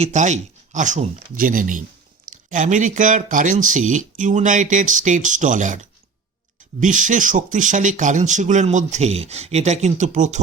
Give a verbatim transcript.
তাই আসুন জেনে নিই। আমেরিকার কারেন্সি ইউনাইটেড স্টেটস ডলার। বিশ্বের শক্তিশালী কারেন্সিগুলোর মধ্যে এটা কিন্তু প্রথম